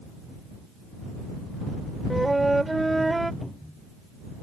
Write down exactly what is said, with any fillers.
(no speech)